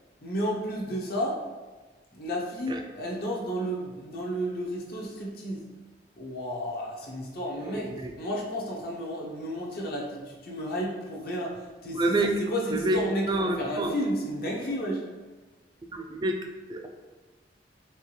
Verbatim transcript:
Mais en plus de ça, la fille, elle danse dans le, dans le, le resto striptease. Waouh, c'est une histoire, mec. Moi, je pense que t'es en train de me, me mentir là. Tu, tu me hype pour rien. C'est, ouais, c'est, c'est quoi cette histoire, mec? On va faire un film, c'est une dinguerie, wesh. Mec.